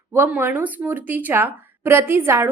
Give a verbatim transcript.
व मनुस्मृतीच्या प्रती जाळून